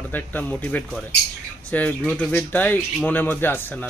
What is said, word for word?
একটা মোটিভেট করে, সে মোটিভেটটাই মনের মধ্যে আসছে না।